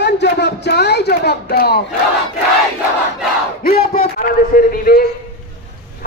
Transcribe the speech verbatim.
জবাব চাই, জবাব দাও, জবাব চাই, জবাব দাও। নিরাপদ সারা দেশের বিবেক